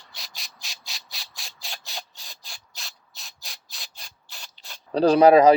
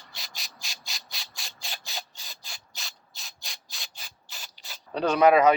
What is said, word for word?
It doesn't matter how